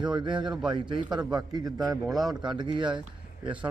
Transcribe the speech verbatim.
ਸੋਚਦੇ ਹਾਂ ਚਲੋ ਬਾਈ ਤੇ ਹੀ, ਪਰ ਬਾਕੀ ਜਿੱਦਾਂ ਬੋਲਾ ਹੁਣ ਕੱਢ ਗਈ ਆ ਇਸ